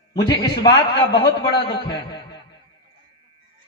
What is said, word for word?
मुझे इस बात का बहुत बड़ा दुख है